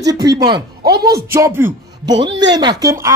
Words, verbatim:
People almost drop you, but Nena came out.